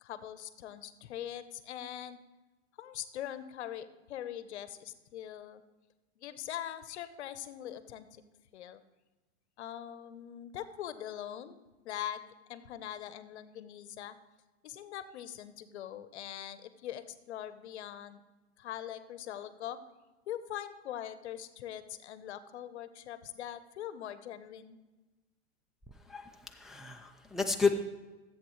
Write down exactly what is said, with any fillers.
cobblestone streets, and horse-drawn carri- carriages still gives a surprisingly authentic feel. Um, the food alone, like empanada and longaniza, is enough reason to go. And if you explore beyond Calle Crisologo, you'll find quieter streets and local workshops that feel more genuine. That's good.